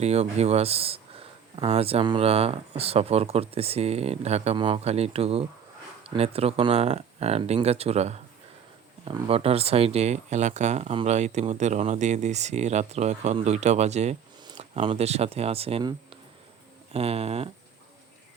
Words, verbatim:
প্রিয় ভিউয়ার্স, আজ আমরা সফর করতেছি ঢাকা মহাখালী টু নেত্রকোনা ডিঙ্গাচূড়া বর্ডার সাইডে এলাকা। আমরা ইতিমধ্যে রওনা দিয়ে দিয়েছি। রাত্র এখন দুইটা বাজে। আমাদের সাথে আছেন